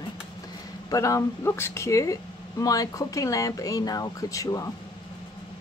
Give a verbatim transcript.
But um, looks cute. My cooking lamp Enel Couture.